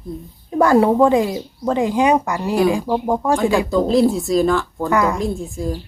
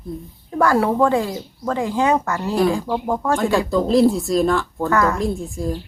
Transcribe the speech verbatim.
ที่บ้านหนูบ่ได้บ่ได้แห้งปานนี้เด้บ่บ่พอสิได้ตกลิ้นซื่อๆเนาะฝนตกลิ้นซื่อ